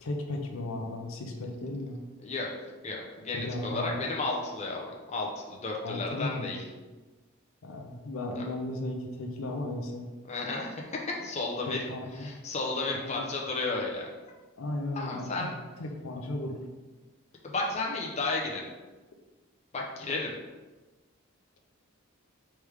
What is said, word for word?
Tek mek mi var? Six pack değil mi? Yok. Genetik olarak Ya benim altılı abi. Altılı. altı Dörtlülerden değil. mıymış? Ha, ben, Tabii. ben de seninki tekli ama neyse. Solda Tek bir parça. solda bir parça duruyor öyle. Aynen Tamam öyle. sen Tek parça durur. bak sen de iddiaya girelim. Bak girelim.